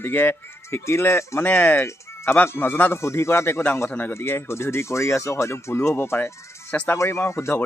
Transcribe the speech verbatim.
গতিকে শিকিলে মানে কাৰোবাক নজনাটো সুধি কৰাটো একো ডাঙৰ কথা নহয়। গতিকে সুধি সুধি কৰি আছোঁ, হয়তো ভুলো হ'ব পাৰে, চেষ্টা কৰিম আৰু শুদ্ধ